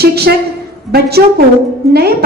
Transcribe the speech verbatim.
शिक्षक बच्चों को नए